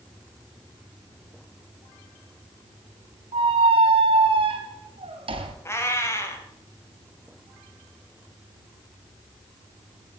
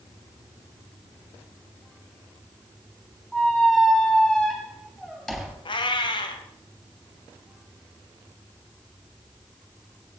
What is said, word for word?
(no speech)